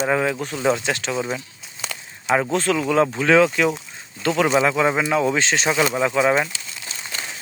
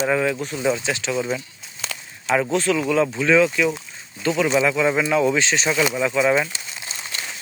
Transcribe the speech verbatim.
বেলায় গোসল দেওয়ার চেষ্টা করবেন। আর গোসলগুলো ভুলেও কেউ দুপুরবেলা করাবেন না, অবশ্যই সকালবেলা করাবেন।